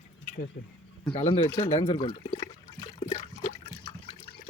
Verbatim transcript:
கலந்து வச்ச Lancer gold.